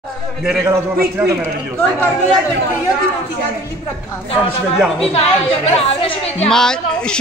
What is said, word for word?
Mi hai regalato una mattinata meravigliosa. Non parli perché io ho dimenticato il libro a casa. No, ci vediamo. Ma